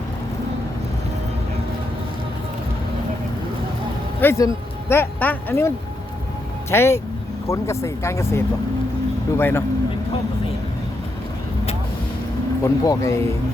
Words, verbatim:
เฮ้ยส่วนแต่ตาอันนี้มันใช้ขนเกษตรการเกษตรหรอดูไปเนาะเป็นท่อเกษตรขนพวกไอ้